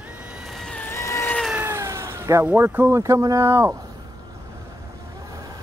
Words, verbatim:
Got water cooling coming out.